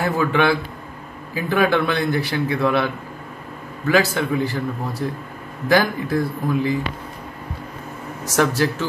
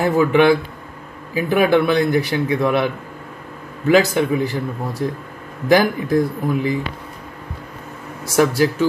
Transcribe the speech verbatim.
वो drug intradermal injection के द्वारा ब्लड सर्कुलेशन में पहुंचे, then it is only subject to